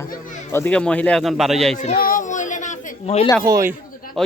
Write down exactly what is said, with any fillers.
ওদিকে মহিলা একজন বারো যাইছিল মহিলা কই